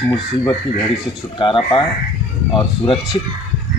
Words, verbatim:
मुसीबत की घड़ी से छुटकारा पाएँ और सुरक्षित